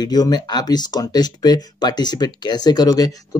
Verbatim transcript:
Video में आप इस कॉन्टेस्ट पे पार्टिसिपेट कैसे करोगे। तो